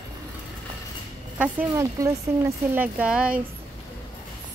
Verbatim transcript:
Kasi mag-closing na sila guys.